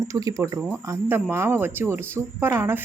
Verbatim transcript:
தூக்கி போட்டுருவோம். அந்த மாவை வச்சு ஒரு சூப்பரான